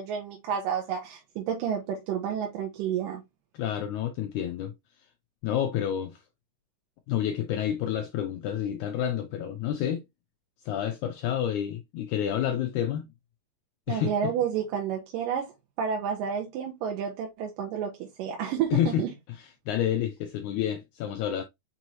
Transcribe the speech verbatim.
yo en mi casa, o sea, siento que me perturban la tranquilidad. Claro, no, te entiendo. No, pero, oye, qué pena ir por las preguntas así tan random, pero no sé, estaba desparchado y, y quería hablar del tema. Ah, claro que sí, cuando quieras, para pasar el tiempo, yo te respondo lo que sea. Dale, dale, que estés muy bien, estamos hablando.